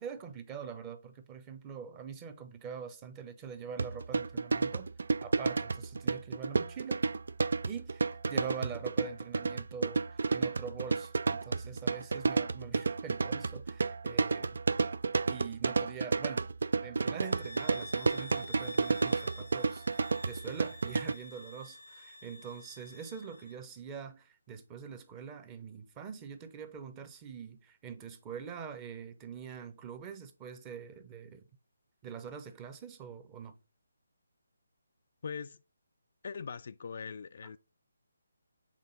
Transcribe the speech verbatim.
Era complicado, la verdad, porque, por ejemplo, a mí se me complicaba bastante el hecho de llevar la ropa de entrenamiento aparte. Entonces tenía que llevar la mochila y llevaba la ropa de entrenamiento en otro bolso. Entonces a veces me, me olvidaba el bolso eh, y no podía, bueno, de entrenar, entrenaba. Lastimosamente me tocaba entrenar con los zapatos de suela y era bien doloroso. Entonces, eso es lo que yo hacía después de la escuela en mi infancia. Yo te quería preguntar si en tu escuela eh, tenían clubes después de, de, de las horas de clases o, o no. Pues el básico, el, el